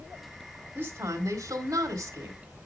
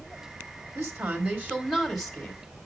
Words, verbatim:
This time they shall not escape.